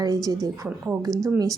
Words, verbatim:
আর এই যে দেখুন ও কিন্তু মিষ্টি